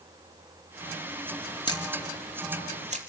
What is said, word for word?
(no speech)